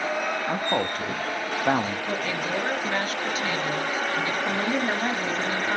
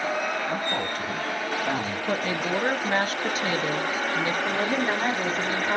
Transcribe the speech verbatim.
unfaulty, bound for a border of mashed potatoes. Mix a little now,